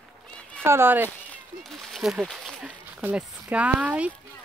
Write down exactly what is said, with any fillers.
Ciao Lore. Con le Sky.